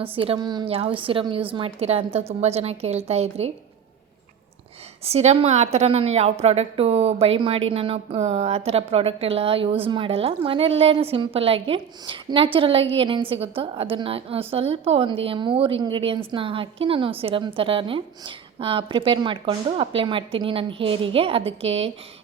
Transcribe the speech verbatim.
Serum ಯಾವ serum use ಮಾಡ್ತೀರಾ ಅಂತ ತುಂಬ ಜನ ಕೇಳ್ತಾ ಇದ್ರಿ. ಸಿರಮ್ ಆ ಥರ ನಾನು ಯಾವ ಪ್ರಾಡಕ್ಟು ಬೈ ಮಾಡಿ ನಾನು ಆ ಥರ ಪ್ರಾಡಕ್ಟ್ ಎಲ್ಲ ಯೂಸ್ ಮಾಡಲ್ಲ. ಮನೆಯಲ್ಲೇ ಸಿಂಪಲ್ಲಾಗಿ ನ್ಯಾಚುರಲಾಗಿ ಏನೇನು ಸಿಗುತ್ತೋ ಅದನ್ನು ಸ್ವಲ್ಪ ಒಂದು ಮೂರು ಇಂಗ್ರೀಡಿಯೆಂಟ್ಸ್ನ ಹಾಕಿ ನಾನು ಸಿರಮ್ ಥರನೇ ಪ್ರಿಪೇರ್ ಮಾಡಿಕೊಂಡು ಅಪ್ಲೈ ಮಾಡ್ತೀನಿ ನನ್ನ ಹೇರಿಗೆ. ಅದಕ್ಕೆ